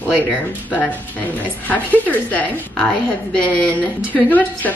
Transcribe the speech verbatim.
later. But anyways, happy Thursday. I have been doing a bunch of stuff